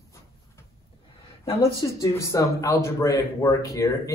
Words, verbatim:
Now let's just do some algebraic work here.